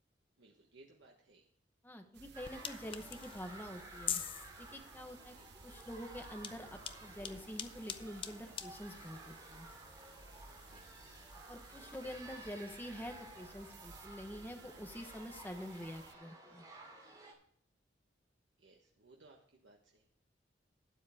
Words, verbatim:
बिल्कुल, ये तो बात है ही। हाँ, क्योंकि कहीं न कहीं जेलसी की भावना होती है। देखिए क्या होता है कि कुछ लोगों के अंदर अब तक जेलसी है तो लेकिन उनके अंदर पेशेंस बहुत होता है जी, और कुछ लोगों के अंदर जेलसी है तो पेशेंस बिल्कुल नहीं है, वो उसी समय सडन रिएक्ट करते हैं। यस, वो तो आपकी बात सही है।